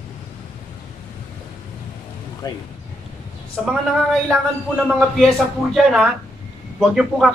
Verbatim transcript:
Okay. Sa mga nangangailangan po ng mga piyesa po dyan, ha, huwag niyo po